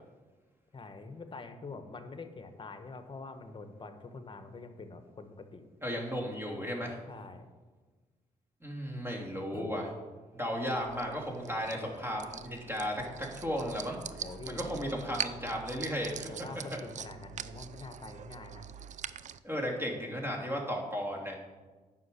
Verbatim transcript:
ใช่ก็ตายคือแบบมันไม่ได้แก่ตายใช่ไหมเพราะว่ามันโดนตอนชุบขึ้นมามันก็ยังเป็นแบบคนปกติเออยังหนุ่มอยู่ใช่ไหมใช่อืมไม่รู้ว่ะเดายากมากก็คงตายในสงครามนินจาสักสักช่วงแหละมั้งโอ้พี่มันก็คงมีสงครามนินจาเรื่อยผมว่าก็ถึงขนาดนั้นผมว่าไม่น่าตายง่ายๆนะๆเออแต่เก่งถึงขนาดที่ว่าต่อกรเนี่ย